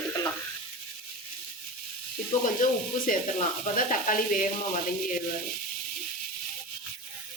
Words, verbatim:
சேர்த்துக்கலாம். இப்போ கொஞ்சம் உப்பு சேர்த்துடலாம், அப்போ தான் தக்காளி வேகமாக வதங்கி